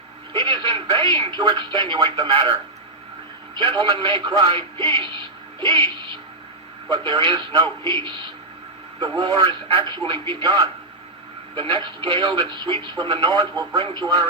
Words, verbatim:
It is in vain to extenuate the matter. Gentlemen may cry, peace, peace, but there is no peace. The war is actually begun. The next gale that sweeps from the north will bring to our